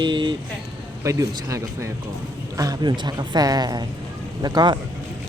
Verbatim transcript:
ไปดื่มชากาแฟก่อนอ่าไปดื่มชากาแฟแล้วก็